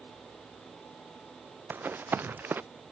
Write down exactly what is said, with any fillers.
(no speech)